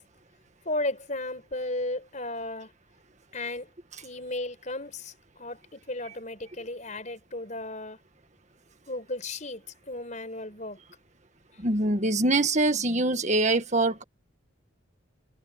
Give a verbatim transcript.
For example, uh, an email comes out, it will automatically add it to the Google Sheets, no manual work. Mhm. Businesses use A I for